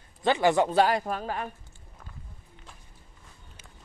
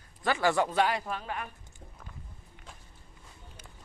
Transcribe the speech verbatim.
rất là rộng rãi, thoáng đãng.